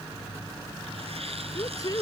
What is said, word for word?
Me too.